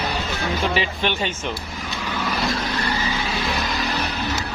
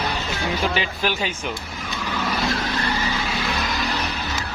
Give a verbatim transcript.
তুমি তো date fail খাইছো।